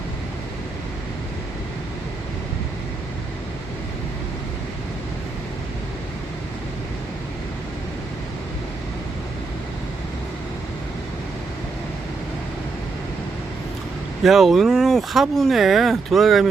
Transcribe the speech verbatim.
야, 오늘은 화분에 돌아다니면서